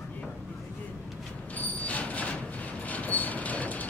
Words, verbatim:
(no speech)